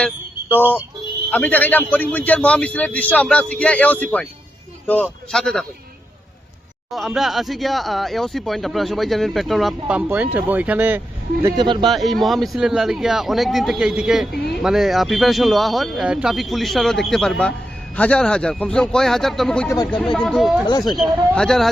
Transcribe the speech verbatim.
তো আমি দেখাইলাম করিমগঞ্জের মহামিছিলের দৃশ্য। আমরা আছি গিয়া এওসি পয়েন্ট, তো সাথে থাকুন। আমরা আছি গিয়া এওসি পয়েন্ট, আপনারা সবাই জানেন পেট্রোল পাম্প পয়েন্ট, এবং এখানে দেখতে পারবা এই মহামিছিলের লাগিয়া অনেক দিন থেকে এইদিকে মানে প্রিপারেশন লওয়া হয়। ট্রাফিক পুলিশরাও দেখতে পারবা হাজার হাজার, কমসে কম কয় হাজার তো আমি কইতে পারতাম না, কিন্তু হাজার হাজার